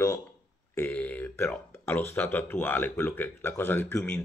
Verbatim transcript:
eh, però allo stato attuale quello che, la cosa che più mi